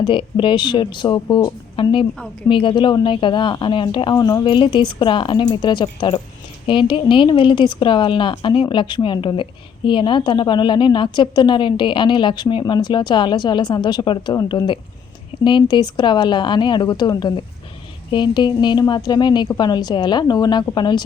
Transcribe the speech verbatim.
అదే బ్రష్ సోపు అన్నీ మీ గదిలో ఉన్నాయి కదా అని అంటే, అవును వెళ్ళి తీసుకురా అని మిత్ర చెప్తాడు. ఏంటి నేను వెళ్ళి తీసుకురావాలనా అని లక్ష్మి అంటుంది. ఈయన తన పనులని నాకు చెప్తున్నారేంటి అని లక్ష్మి మనసులో చాలా చాలా సంతోషపడుతూ ఉంటుంది. నేను తీసుకురావాలా అని అడుగుతూ ఉంటుంది. ఏంటి నేను మాత్రమే నీకు పనులు చేయాలా, నువ్వు నాకు పనులు